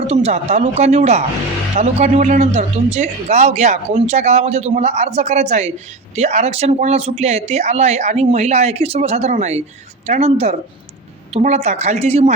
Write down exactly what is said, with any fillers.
तुमचा तालुका निवडा. तालुका निवडल्यानंतर तुमचे गाव घ्या, कोणत्या गावामध्ये तुम्हाला अर्ज करायचा आहे, ते आरक्षण कोणाला सुटले आहे, ते आलं आहे आणि महिला आहे की सर्वसाधारण आहे. त्यानंतर तुम्हाला ता खालची जी